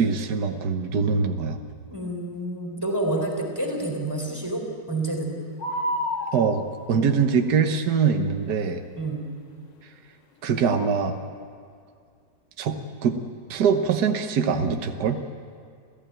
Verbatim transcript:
있을 만큼 노는 거야. 음, 너가 원할 때 깨도 되는 거야, 수시로? 언제든? 어, 언제든지 깰 수는 있는데, 음. 그게 아마 적그 프로 퍼센티지가 안 붙을걸?